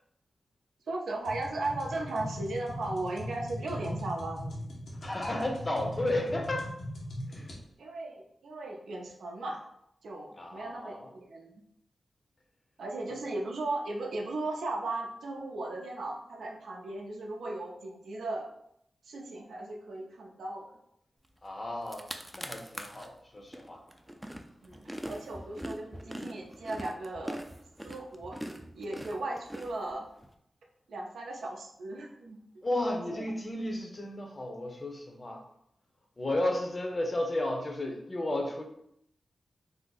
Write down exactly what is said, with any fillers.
说实话，要是按照正常时间的话，我应该是六点下班。早退。因为因为远程嘛，就没有那么严，而且就是也不是说也不也不是说下班，就是我的电脑它在旁边，就是如果有紧急的事情还是可以看得到的。啊，那还挺好，说实话。而且我不是说，就是今天也接了两个私活，也也外出了两三个小时。哇，你这个经历是真的好，我说实话，我要是真的像这样，就是又要出